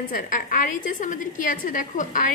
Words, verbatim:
answer और R H S আমাদের কি আছে দেখো